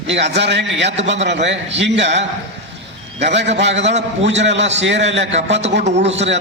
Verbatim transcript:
ಈಗ ಅಜ್ಜಾರ ಹೆಂಗೆ ಎದ್ದು ಬಂದ್ರಲ್ರಿ ಹಿಂಗ ಗದಗ ಭಾಗದೊಳಗೆ ಪೂಜರೆಲ್ಲ ಸೇರೆಲ್ಲ ಕಪ್ಪತ್ತು ಕೊಟ್ಟು ಉಳಿಸ್ರಿ